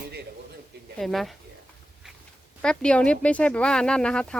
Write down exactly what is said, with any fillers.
เห็นไหมแป๊บเดียวนี่ไม่ใช่แบบว่านั่นนะคะท